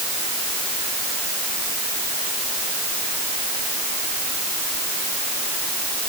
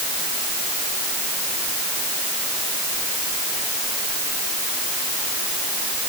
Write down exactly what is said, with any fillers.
(no speech)